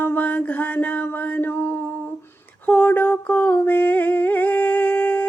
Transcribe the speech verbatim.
ಘನವನು ಹುಡುಕುವೆ